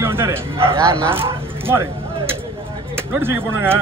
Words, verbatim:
யாருண்ணா Kumar notice போனாங்க